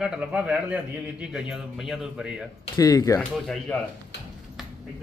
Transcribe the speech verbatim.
ਘੱਟ ਲੱਭਾ ਵੈੜ ਲਿਆਂਦੀ ਹੈ ਵੀਰ ਜੀ, ਗਈਆਂ ਤੋਂ ਮਈਆਂ ਤੋਂ ਪਰੇ ਆ। ਠੀਕ ਆ, ਦੇਖੋ ਸ਼ਾਹੀ ਵਾਲਾ